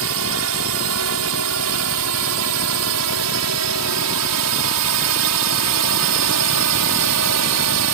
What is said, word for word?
(no speech)